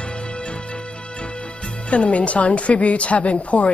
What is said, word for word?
In the meantime, tributes have been pouring